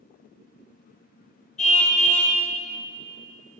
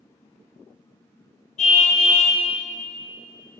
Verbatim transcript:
(no speech)